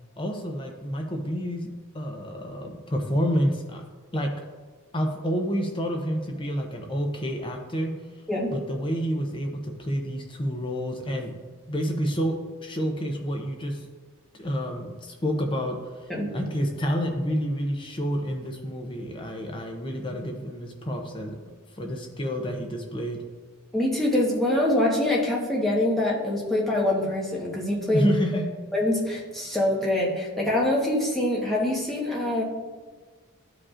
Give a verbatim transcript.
Also, like Michael B's uh, performance, uh, like I've always thought of him to be like an okay actor, Yeah. but the way he was able to play these two roles and basically show showcase what you just um, spoke about, Yeah. like his talent really, really showed in this movie. I I really gotta give him his props and for the skill that he displayed. Me too, because when I was watching it, I kept forgetting that it was played by one person because he played twins so good. Like I don't know if you've seen, have you seen uh